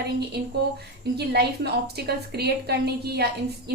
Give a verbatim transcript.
इनको इनकी लाइफ में ऑब्स्टिकल्स क्रिएट करने की या इन